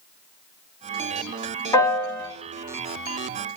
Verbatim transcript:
(no speech)